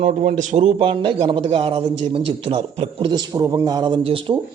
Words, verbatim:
ఉన్నటువంటి స్వరూపాన్నే గణపతిగా ఆరాధన చేయమని చెప్తున్నారు. ప్రకృతి స్వరూపంగా ఆరాధన చేస్తూ